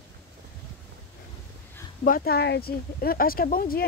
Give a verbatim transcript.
Boa tarde. Eu acho que é bom dia.